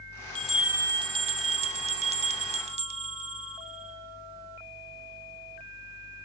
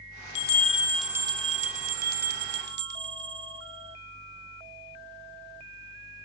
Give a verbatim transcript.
(no speech)